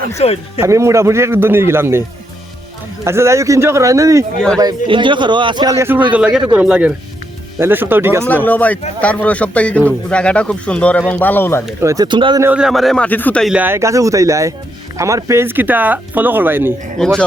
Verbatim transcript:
আমি মোটামুটি একটু নিয়ে গেলাম নি আচ্ছা যাই হোক এনজয় করা হয় না নি এনজয় করো আজকে আলিয়া শুরু হইতে লাগে একটু গরম লাগে তাহলে সপ্তাহ ঠিক আছে লাগলো ভাই তারপরে সপ্তাহে কিন্তু জায়গাটা খুব সুন্দর এবং ভালোও লাগে আচ্ছা তোমরা জানো যে আমারে মাটিতে ফুটাইলাই গাছে ফুটাইলাই আমার পেজ কিটা ফলো করবাইনি